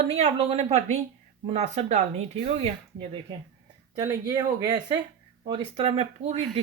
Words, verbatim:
नहीं आप लोगों ने भरनी, मुनासिब डालनी। ठीक हो गया, ये देखें। चलो ये हो गया ऐसे, और इस तरह मैं पूरी